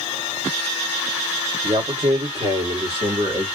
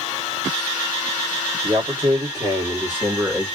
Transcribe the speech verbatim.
The opportunity came in December eighteenth